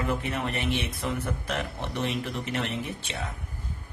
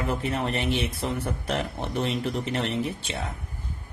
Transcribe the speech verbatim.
दो कितने हो जाएंगे एक सौ उनसत्तर और दो इंटू दो कितने हो जाएंगे चार।